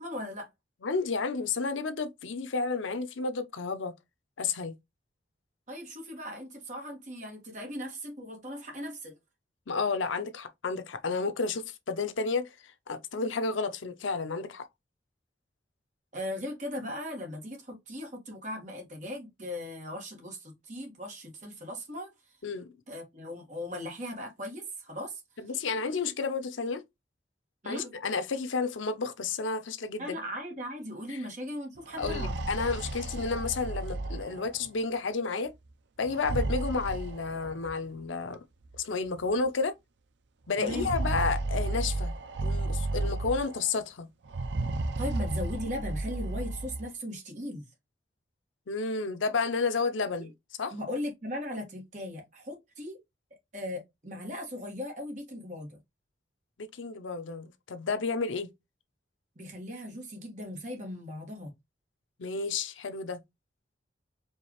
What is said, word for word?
ولا لا؟ عندي عندي بس انا ليه بضرب في ايدي فعلا مع ان في مضرب كهربا اسهل. طيب شوفي بقى، انت بصراحه انت يعني بتتعبي نفسك وغلطانه في حق نفسك. ما اه لا، عندك حق عندك حق، انا ممكن اشوف بدائل تانية. أنا بستخدم حاجة غلط في فعلا، عندك حق. آه غير كده بقى، لما تيجي تحطيه حطي مكعب ماء الدجاج، آه رشه جوز الطيب، رشه فلفل اسمر، امم آه وم- وملحيها بقى كويس خلاص. طب بصي، انا عندي مشكلة برضه ثانية. معلش، مم. انا قفاكي فعلا في المطبخ بس انا فاشلة لا لا، جدا. عادي عادي، قولي المشاكل ونشوف هقول حلها. لك، انا مشكلتي ان انا مثلا لما ال- الوايت صوص بينجح عادي معايا، باجي بقى بدمجه مع ال مع ال اسمه ايه، المكرونة وكده، بلاقيها تمام. بقى آه، ناشفة، الم- المكرونة امتصتها. طيب ما تزودي لبن، خلي الوايت صوص نفسه مش تقيل. امم ده بقى ان انا ازود لبن، صح؟ وهقول لك كمان على تركايه، حطي آه معلقه صغيره قوي بيكنج باودر. بيكنج باودر، طب ده بيعمل ايه؟ بيخليها جوسي جدا وسايبه من بعضها. ماشي، حلو ده.